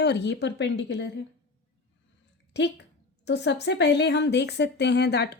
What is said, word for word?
और ये परपेंडिकुलर है। ठीक, तो सबसे पहले हम देख सकते हैं दैट